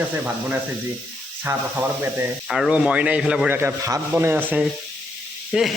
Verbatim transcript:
আছে ভাত বনাই আছে যি চাহ খাব লাগিব ইয়াতে আৰু মইনাই ইফালে বঢ়িয়াকৈ ভাত বনাই আছে